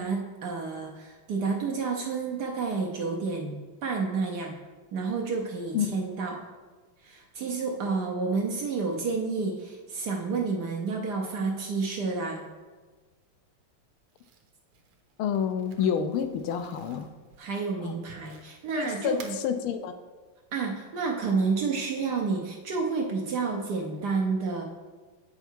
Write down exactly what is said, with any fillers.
呃，抵达度假村大概九点半那样，然后就可以嗯。签到。其实呃，我们是有建议，想问你们要不要发 T 恤啦？嗯，有会比较好咯。还有名牌，会那就设设计吗？啊，那可能就需要你就会比较简单的，